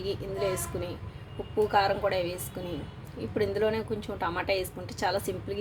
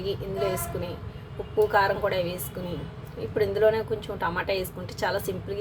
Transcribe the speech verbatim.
ఇందులో వేసుకుని ఉప్పు కారం కూడా వేసుకుని ఇప్పుడు ఇందులోనే కొంచెం టమాటా వేసుకుంటే చాలా సింపుల్గా